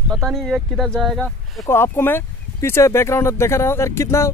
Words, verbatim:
पता नहीं ये किधर जाएगा। देखो आपको मैं पीछे बैकग्राउंड दिखा रहा हूँ, कितना